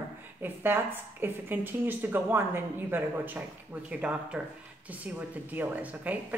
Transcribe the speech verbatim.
If that's, if it continues to go on, then you better go check with your doctor to see what the deal is, okay? But